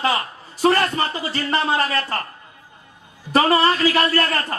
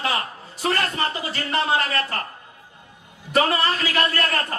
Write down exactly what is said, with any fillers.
था, सूरज माता को जिंदा मारा गया था, दोनों आंख निकाल दिया गया था।